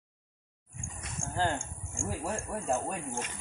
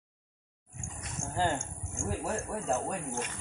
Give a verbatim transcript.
Aha. Wait, wait, wait, that way.